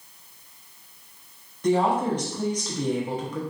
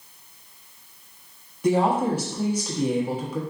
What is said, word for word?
The author is pleased to be able to